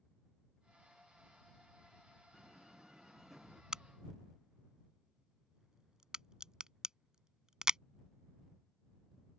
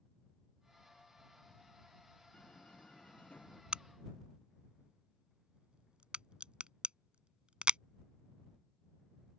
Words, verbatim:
(no speech)